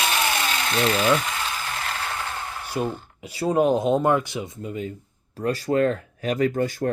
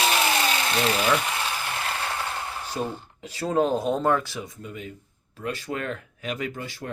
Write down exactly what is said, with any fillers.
There we are. So it's showing all the hallmarks of maybe brush wear, heavy brush wear.